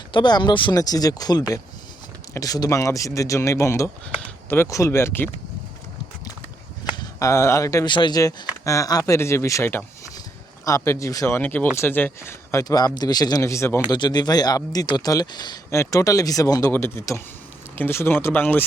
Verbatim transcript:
তবে আমরাও শুনেছি যে খুলবে, এটা শুধু বাংলাদেশিদের জন্যই বন্ধ, তবে খুলবে আর কি। আর আরেকটা বিষয় যে আপের যে বিষয়টা, আপের যে বিষয় অনেকে বলছে যে হয়তো আপ দিবে সেজন্য ভিসা বন্ধ। যদি ভাই আপ দিত তাহলে টোটালি ভিসা বন্ধ করে দিত, কিন্তু শুধুমাত্র বাংলাদেশ